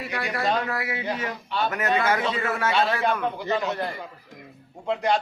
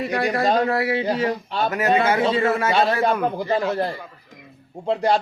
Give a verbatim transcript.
अपने अधिकार को प्रयोग ना कर रहे तुम, भुगतान हो जाए ऊपर से।